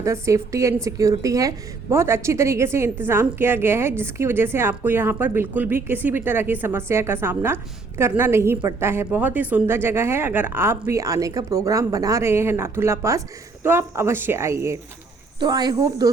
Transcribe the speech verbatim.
Safety and security है, बहुत अच्छी तरीके से इंतज़ाम किया गया है, जिसकी वजह से आपको यहाँ पर बिल्कुल भी किसी भी तरह की समस्या का सामना करना नहीं पड़ता है। बहुत ही सुंदर जगह है। अगर आप भी आने का प्रोग्राम बना रहे हैं नाथुला पास तो आप अवश्य आइए। तो आई होप